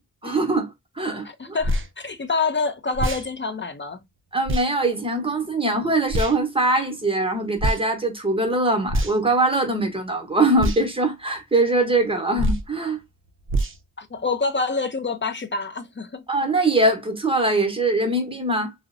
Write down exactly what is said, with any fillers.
你爸爸的刮刮乐经常买吗？呃，没有，以前公司年会的时候会发一些，然后给大家就图个乐嘛。我刮刮乐都没中到过，别说别说这个了。我刮刮乐中过八十八。哦，那也不错了，也是人民币吗？